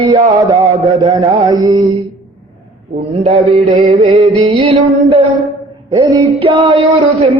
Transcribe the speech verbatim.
യാതാഗതനായി ഉണ്ടവിടെ വേദിയിലുണ്ട് എനിക്കായൊരു